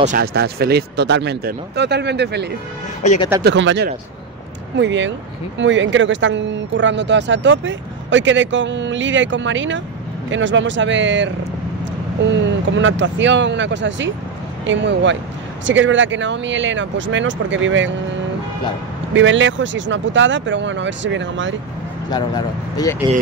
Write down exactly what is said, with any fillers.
O sea, estás feliz totalmente, ¿no? Totalmente feliz. Oye, ¿qué tal tus compañeras? Muy bien, muy bien. Creo que están currando todas a tope. Hoy quedé con Lidia y con Marina, que nos vamos a ver un, como una actuación, una cosa así, y muy guay. Sí que es verdad que Naomi y Elena, pues menos, porque viven, claro. viven lejos y es una putada, pero bueno, a ver si se vienen a Madrid. Claro, claro. Oye, eh...